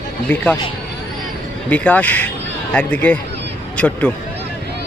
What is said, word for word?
বিকাশ বিকাশ একদিকে ছোট্টু।